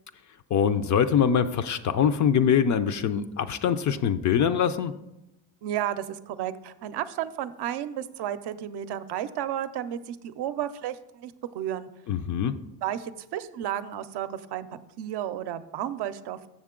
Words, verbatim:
Und sollte man beim Verstauen von Gemälden einen bestimmten Abstand zwischen den Bildern lassen? Ja, das ist korrekt. Ein Abstand von ein bis zwei Zentimetern reicht aber, damit sich die Oberflächen nicht berühren. Mhm. Weiche Zwischenlagen aus säurefreiem Papier oder Baumwollstoff